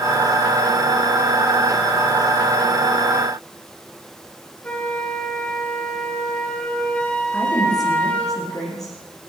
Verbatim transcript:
I didn't see it, said Grace.